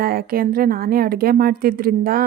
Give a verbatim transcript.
ಯಾಕೆ ಅಂದರೆ ನಾನೇ ಅಡುಗೆ ಮಾಡ್ತಿದ್ರಿಂದ